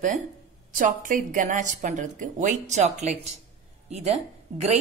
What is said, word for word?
இப்போ chocolate ganache பண்றதுக்கு white chocolate இத கிரேட்